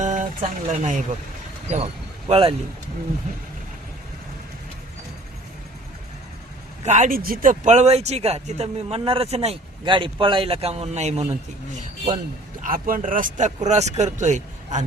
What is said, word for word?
चांगलं नाही बघ, तेव्हा पळाली गाडी. जिथं पळवायची का तिथं मी म्हणणारच नाही गाडी पळायला का म्हणून नाही म्हणून ती, पण आपण रस्ता क्रॉस करतोय